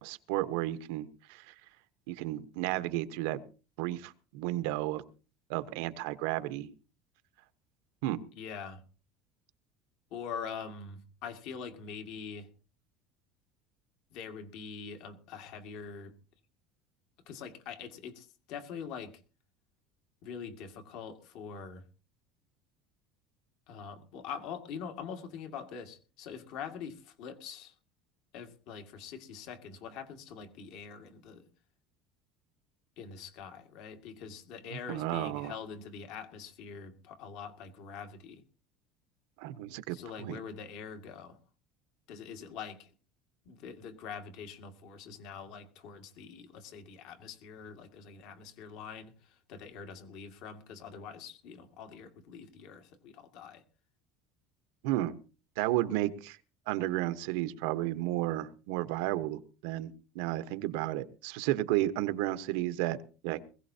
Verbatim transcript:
a sport where you can you can navigate through that brief window of, of anti-gravity. Hmm. Yeah. Or um, I feel like maybe there would be a, a heavier, because like I, it's it's definitely like really difficult for. Um, well, I, you know, I'm also thinking about this. So if gravity flips, if, like for sixty seconds, what happens to like the air in the in the sky, right? Because the air is being oh. held into the atmosphere a lot by gravity. That's a good so point. Like, where would the air go? Does it is it like the the gravitational force is now like towards the, let's say, the atmosphere, like there's like an atmosphere line that the air doesn't leave from, because otherwise, you know, all the air would leave the earth and we'd all die. Hmm. That would make underground cities probably more more viable then, now that I think about it. Specifically underground cities that like